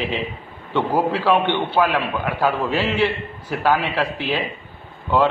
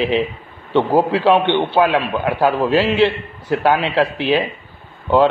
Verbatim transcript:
है। तो गोपिकाओं के उपालंब अर्थात वो व्यंग्य से ताने कसती है और